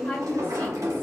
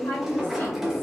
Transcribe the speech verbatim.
Behind the scenes.